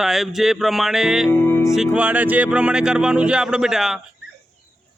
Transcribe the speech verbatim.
સાહેબ જે પ્રમાણે શીખવાડે છે એ પ્રમાણે કરવાનું છે આપણે બેટા।